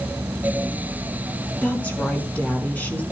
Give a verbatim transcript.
That's right, Daddy, she